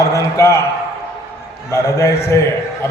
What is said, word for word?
का भारत से